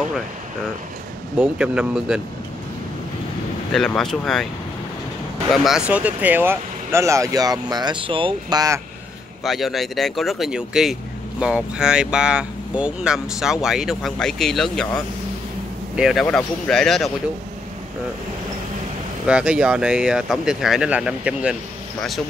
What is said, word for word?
rồi. Đó. bốn trăm năm mươi nghìn. Đây là mã số hai. Và mã số tiếp theo á, đó là giò mã số ba. Và giò này thì đang có rất là nhiều ki. một, hai, ba, bốn, năm, sáu, bảy. Nó khoảng bảy ki lớn nhỏ. Đều đã bắt đầu phúng rễ đó đâu cô chú. Đó. Và cái giò này tổng thiệt hại nó là năm trăm nghìn. Mã số